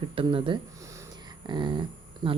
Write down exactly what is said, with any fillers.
കിട്ടുന്നത്.